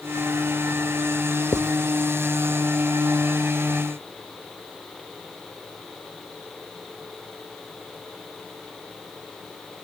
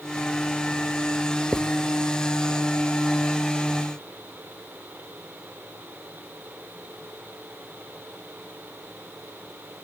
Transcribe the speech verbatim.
(no speech)